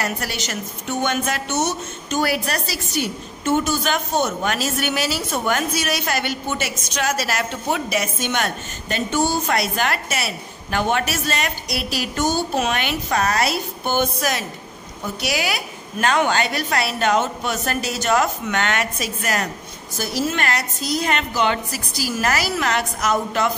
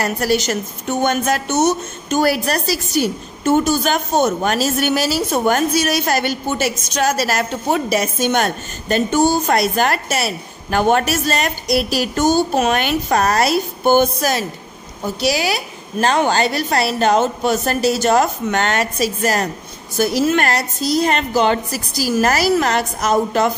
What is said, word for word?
cancellation. two ones are two, two eights are sixteen, two twos are four, one is remaining. So one zero if I will put extra, then I have to put decimal. Then two fives are ten. Now what is left? eighty-two point five percent. Okay. Now I will find out percentage of maths exam. So in maths he have got sixty-nine marks out of